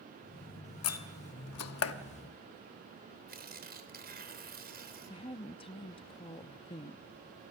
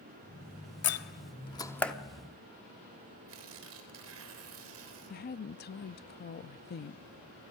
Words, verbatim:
I hadn't time to call the